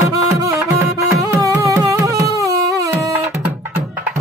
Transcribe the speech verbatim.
(no speech)